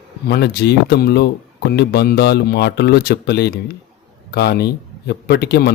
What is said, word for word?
మన జీవితంలో కొన్ని బంధాలు మాటల్లో చెప్పలేనివి, కానీ ఎప్పటికీ మన